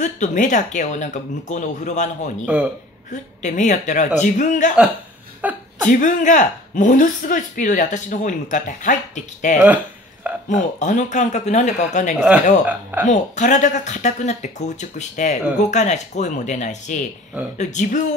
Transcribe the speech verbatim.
ふっと目だけをなんか向こうのお風呂場の方に、うん、ふって目やったら自分が、自分がものすごいスピードで私の方に向かって入ってきて、もうあの感覚なんでかわかんないんですけど、もう体が硬くなって硬直して動かないし声も出ないし、自分を